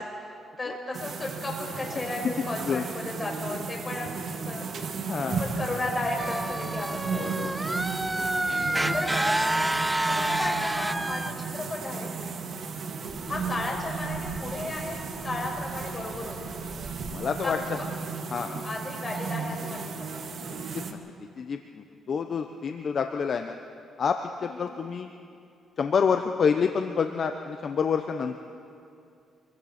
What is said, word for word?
तसंच सुटका फुटका चेहरा घेऊन कॉन्सर्टमध्ये जातो ते पण खूपच करुणादायक असतं ती अवस्था. हा जो चित्रपट आहे हा काळाच्या मानाने पुढे आहे काळाप्रमाणे बरोबर होतो मला तर वाटतं. हां आजही व्हॅलिड आहे असं वाटतं. तिची जी तो जो सीन जो दाखवलेला आहे ना हा पिक्चर तर तुम्ही शंभर वर्ष पहिली पण बघणार आणि शंभर वर्षानंतर